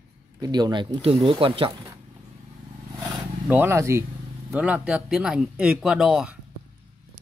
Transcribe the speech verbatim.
Cái điều này cũng tương đối quan trọng. Đó là gì? Đó là tiến hành Ecuador.